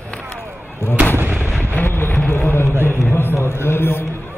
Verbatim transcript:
Gracias.